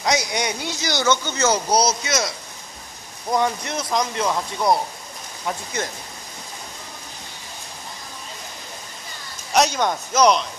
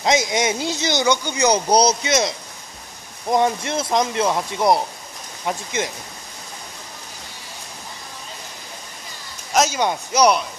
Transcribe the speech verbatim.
はい、えー、にじゅうろくびょうごきゅう、後半じゅうさんびょうはちご、はちきゅうえん。はい、いきます。よーい。